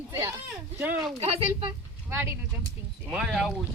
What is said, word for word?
કાજલ પા વાડીનું જમ્પિંગ છે મારે આવું